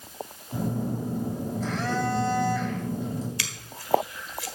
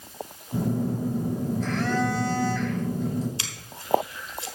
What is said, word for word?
(no speech)